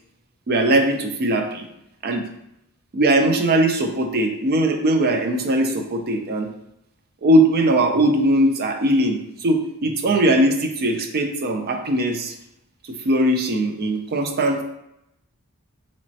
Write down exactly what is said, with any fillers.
we are likely to feel happy, and we are emotionally supported. When, when we are emotionally supported, and old, when our old wounds are healing, so it's unrealistic to expect um, happiness to flourish in, in constant